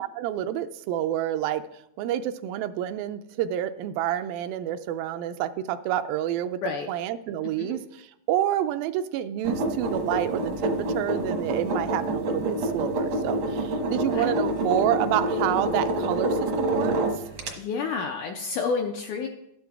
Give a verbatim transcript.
happen a little bit slower, like when they just want to blend into their environment and their surroundings, like we talked about earlier with the Right. plants and the leaves, Mhm. or when they just get used to the light or the temperature, then it might happen a little bit slower. So, did you want to Okay. know more about how that color system works? Yeah, I'm so intrigued